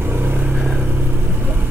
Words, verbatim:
(no speech)